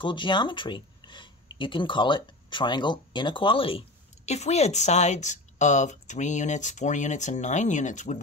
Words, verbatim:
triangle geometry. You can call it triangle inequality. If we had sides of three units, four units, and nine units, would